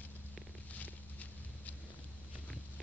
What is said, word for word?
(no speech)